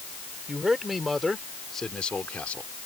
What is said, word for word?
"You hurt me, Mother," said Miss Oldcastle.